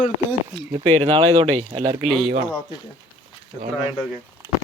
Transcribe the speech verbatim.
പെരുന്നാളായതുകൊണ്ടേ എല്ലാവർക്കും ലീവാണ്.